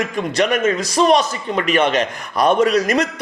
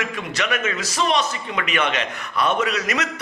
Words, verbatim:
ஜனங்கள் விசுவாசிக்கும்படியாக அவர்கள் நிமித்தம்